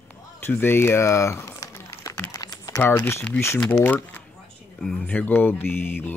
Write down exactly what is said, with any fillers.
to the uh, power distribution board. And here go the